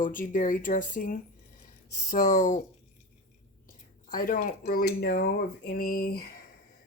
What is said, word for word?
goji berry dressing. So I don't really know of any